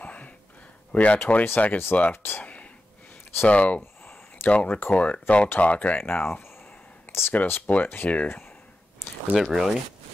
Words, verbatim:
We got twenty seconds left. So, don't record. Don't talk right now. It's gonna split here. Is it really?